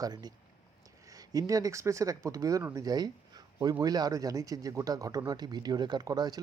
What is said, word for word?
করেনি। ইন্ডিয়ান এক্সপ্রেসের এক প্রতিবেদন অনুযায়ী ওই মহিলা আরও জানিয়েছেন যে গোটা ঘটনাটি ভিডিও রেকর্ড করা হয়েছিল